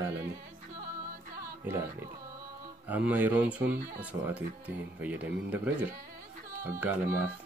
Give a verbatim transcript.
alami ilaaliidha. Amma yeroon sun osoo ati ittiin fayyadamin dabre jira. Waggaa lamaaf